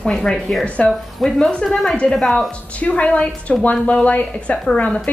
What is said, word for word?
point right here. So with most of them, I did about two highlights to one low light, except for around the face.